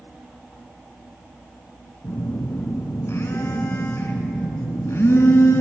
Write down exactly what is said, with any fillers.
(no speech)